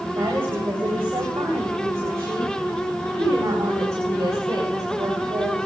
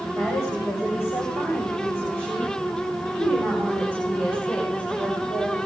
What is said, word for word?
That is because it is so fun to eat sushi. We do not want it to be as thick as the